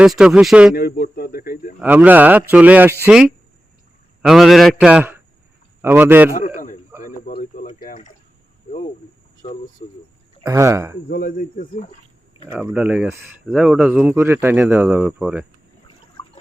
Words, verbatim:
Forest অফিসে আমরা চলে আসছি। আমাদের একটা আমাদের হ্যাঁ আপনার লেগেছে যাই ওটা জুম করে টাইনে দেওয়া যাবে পরে।